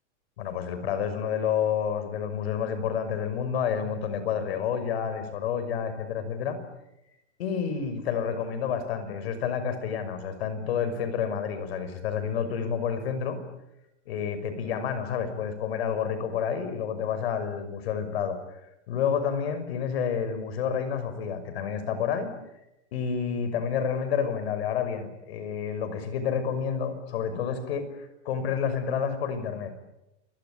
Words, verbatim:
Bueno, pues el Prado es uno de los, de los museos más importantes del mundo. Hay un montón de cuadros de Goya, de Sorolla, etcétera, etcétera. Y te lo recomiendo bastante. Eso está en la Castellana, o sea, está en todo el centro de Madrid. O sea, que si estás haciendo turismo por el centro, eh, te pilla a mano, ¿sabes? Puedes comer algo rico por ahí y luego te vas al Museo del Prado. Luego también tienes el Museo Reina Sofía, que también está por ahí y también es realmente recomendable. Ahora bien, eh, lo que sí que te recomiendo, sobre todo, es que compres las entradas por internet.